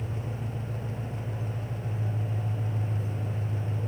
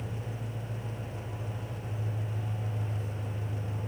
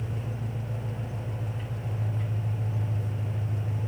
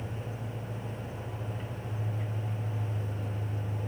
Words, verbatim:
(no speech)